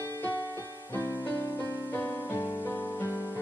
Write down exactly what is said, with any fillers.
(no speech)